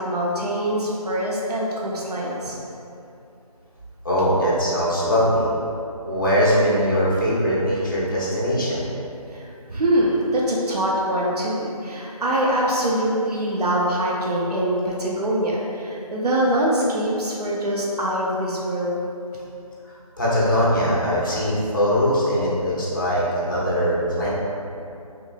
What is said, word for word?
mountains, forests, and coastlines. Oh, that sounds lovely. Where's been your favorite nature destination? Hmm, that's a thought one too. I absolutely love hiking in Patagonia. The landscapes were just out of this world. Patagonia, I've seen photos and it looks like another planet.